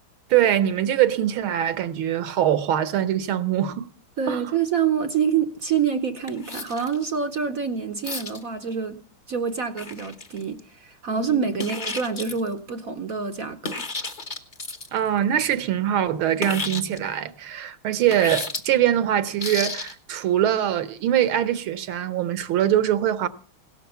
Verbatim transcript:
对，你们这个听起来感觉好划算，这个项目。对，这个项目其实其实你也可以看一看，好像是说就是对年轻人的话，就是就会价格比较低，好像是每个年龄段就是会有不同的价格。啊，那是挺好的，这样听起来，而且这边的话，其实除了因为挨着雪山，我们除了就是会滑。